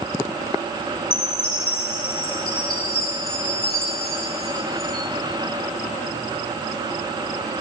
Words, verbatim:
(no speech)